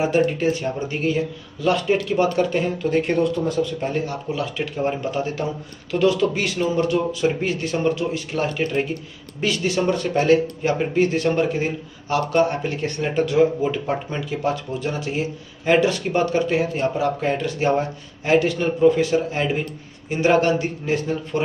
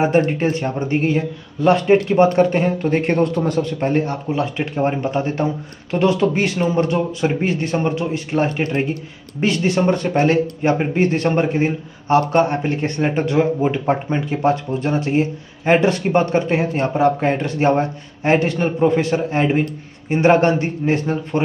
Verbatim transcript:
Other details यहाँ पर दी गई है। लास्ट डेट की बात करते हैं तो देखिए दोस्तों, मैं सबसे पहले आपको लास्ट डेट के बारे में बता देता हूँ। तो दोस्तों बीस नवंबर जो सॉरी बीस दिसंबर जो इसकी लास्ट डेट रहेगी, बीस दिसंबर से पहले या फिर बीस दिसंबर के दिन आपका एप्लीकेशन लेटर जो है वो डिपार्टमेंट के पास पहुँच जाना चाहिए। एड्रेस की बात करते हैं तो यहाँ पर आपका एड्रेस दिया हुआ है, additional professor admin Indira Gandhi national forest